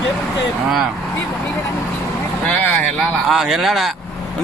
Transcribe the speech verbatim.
เจ็บมันเจ็บอ่าพี่ผมมีแค่นั้นจริงๆอ่าเห็นแล้วล่ะอ่าเห็นแล้วแหละ